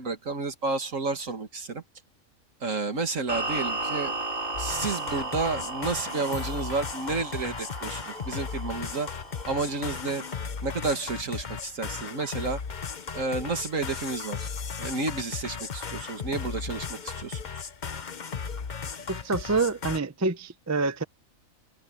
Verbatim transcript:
bırakalım. Size bazı sorular sormak isterim. Ee, mesela diyelim ki siz burada nasıl bir amacınız var? Nereleri hedefliyorsunuz? Bizim firmamızda amacınız ne? Ne kadar süre çalışmak istersiniz? Mesela e, nasıl bir hedefiniz var? E, niye bizi seçmek istiyorsunuz? Niye burada çalışmak istiyorsunuz? Kısacası hani tek e,